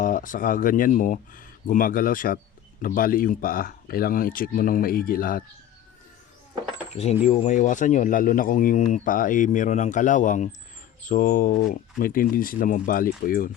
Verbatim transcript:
uh, sa kaganyan mo, gumagalaw siya, nabali yung paa. Kailangan i-check mo ng maigi lahat. Kasi hindi mo maiwasan yun, lalo na kung yung paa ay meron ng kalawang. So may tendency na mabali po yun.